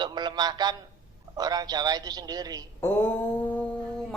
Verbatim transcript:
untuk melemahkan orang Jawa itu sendiri. Oh.